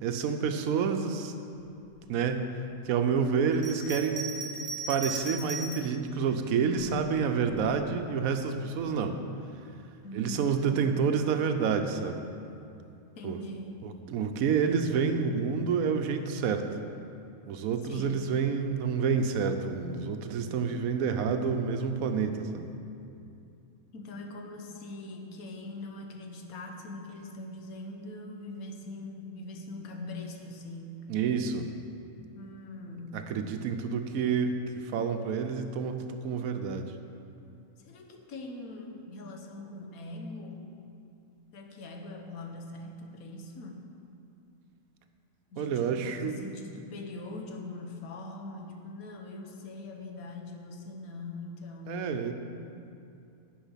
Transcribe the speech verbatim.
Essas são pessoas, né, que ao meu ver eles querem parecer mais inteligente que os outros, que eles sabem a verdade e o resto das pessoas não. Eles são os detentores da verdade, sabe? O, o, o que eles veem no mundo é o jeito certo. Os outros, eles veem, não veem certo. Os outros estão vivendo errado no mesmo planeta, sabe? Então é como se quem não acreditasse no que eles estão dizendo vivesse, vivesse num cabresto, assim. Isso. Hum. Acredita em tudo que, que falam pra eles e tomam tudo como verdade. Será que tem relação com ego? Será que ego é a palavra certa pra isso? Olha, eu acho... Se sentir superior de alguma forma, tipo, não, eu sei a verdade, você não, então... É...